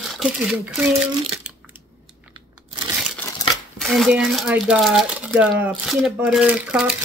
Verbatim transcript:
cookies and cream. And then I got the peanut butter cup